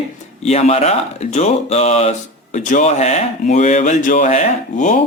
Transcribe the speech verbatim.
ये हमारा जो जॉ है, मूवेबल जॉ है, वो